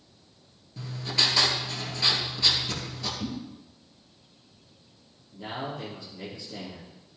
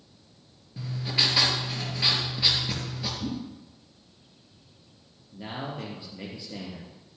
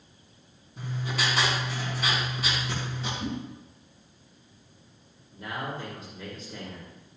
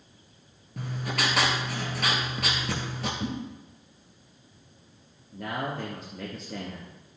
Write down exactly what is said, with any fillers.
Now they must make a stand.